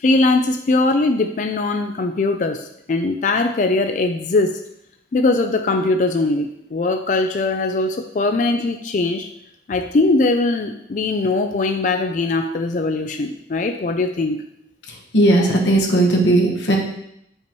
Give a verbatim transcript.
Freelancers purely depend on computers. Entire career exists because of the computers only. Work culture has also permanently changed. I think there will be no going back again after this evolution, right? What do you think? Yes, I think it's going to be